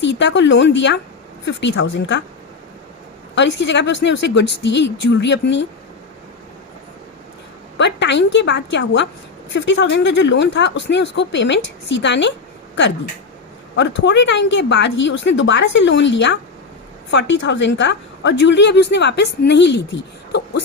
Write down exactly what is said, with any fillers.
सीता को लोन दिया fifty thousand का और इसकी जगह पे उसने उसे गुड्स दिए, ज्वेलरी अपनी। पर टाइम के बाद क्या हुआ, फिफ्टी थाउजेंड का जो लोन था उसने उसको पेमेंट सीता ने कर दी और थोड़े टाइम के बाद ही उसने दोबारा से लोन लिया फोर्टी थाउजेंड का और ज्वेलरी अभी उसने वापस नहीं ली थी। तो उस